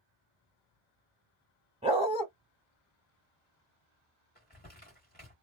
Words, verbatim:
(no speech)